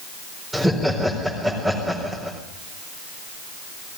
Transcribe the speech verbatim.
(no speech)